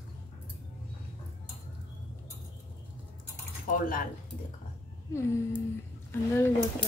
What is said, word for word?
और लाल देखो अंदर भी बहुत